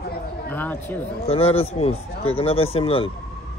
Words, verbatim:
Aha, ce zic? Că n-a răspuns. Cred că n-avea semnal.